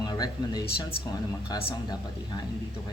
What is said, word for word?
mga recommendations kung ano mang kaso ang dapat ihain dito kay